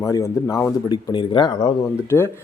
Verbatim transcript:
மாதிரி வந்து நான் வந்து ப்ரெடிக்ட் பண்ணியிருக்கிறேன். அதாவது வந்துட்டு